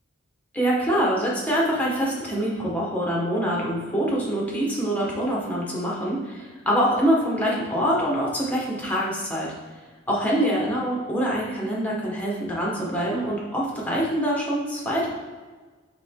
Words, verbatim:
Ja klar, setz dir einfach einen festen Termin pro Woche oder Monat, um Fotos, Notizen oder Tonaufnahmen zu machen, aber auch immer vom gleichen Ort und auch zur gleichen Tageszeit. Auch Handyerinnerungen oder ein Kalender können helfen, dran zu bleiben und oft reichen da schon zwei